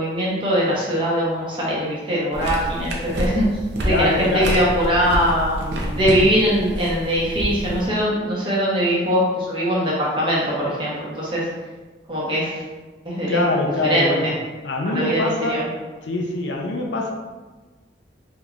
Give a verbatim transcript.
movimiento de la ciudad de Buenos Aires, ¿viste? De vorágines, de, de que la gente vive apurada, de vivir en, en edificios, no sé, dónde, no sé dónde vivo, yo vivo en un departamento, por ejemplo, entonces como que es, es de claro, diferente claro. A mí la me vida pasa, exterior. Sí, sí, a mí me pasa